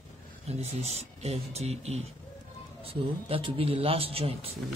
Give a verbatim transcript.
and this is F D E. So that will be the last joint.